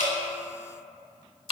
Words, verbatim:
(no speech)